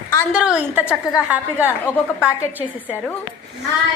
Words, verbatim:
అందరూ ఇంత చక్కగా హ్యాపీగా ఒక్కొక్క ప్యాకెట్ చేసేసారు.